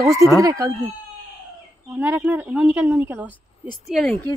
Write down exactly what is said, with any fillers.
Host di kira kali ni. Onar aknar non nikal non nikal host. Istilah ni.